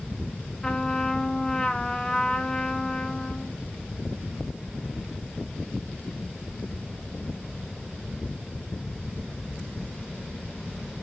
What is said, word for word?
(no speech)